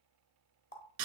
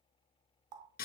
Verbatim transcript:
(no speech)